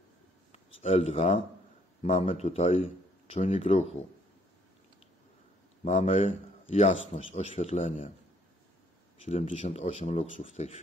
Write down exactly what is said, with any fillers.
Z L dwa mamy tutaj czujnik ruchu. Mamy jasność, oświetlenie. siedemdziesiąt osiem luksów w tej chwili.